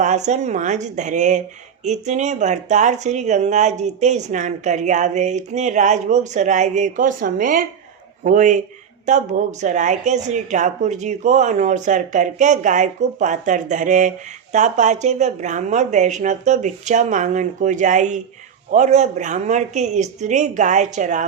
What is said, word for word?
बासन मांझ धरे, इतने भरतार श्री गंगा जी ते स्नान कर आवे। इतने राजभोग सरायवे को समय होए, तब भोग सराय के श्री ठाकुर जी को अनोसर करके गाय को पातर धरे। ता पाचे वे ब्राह्मण वैष्णव तो भिक्षा मांगन को जाई, और वह ब्राह्मण की स्त्री गाय चरा